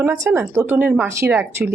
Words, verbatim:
আছে না, তোতনের মাসিরা অ্যাকচুয়ালি